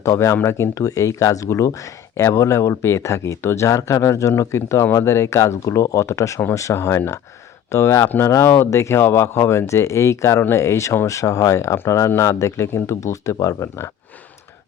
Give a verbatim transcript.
তবে আমরা কিন্তু এই কাজগুলো অ্যাভেলেবল পেয়ে থাকি। তো যার কারণের জন্য কিন্তু আমাদের এই কাজগুলো অতটা সমস্যা হয় না। তবে আপনারাও দেখে অবাক হবেন যে এই কারণে এই সমস্যা হয়, আপনারা না দেখলে কিন্তু বুঝতে পারবেন না।